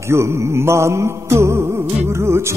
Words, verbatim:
곁만 떨어져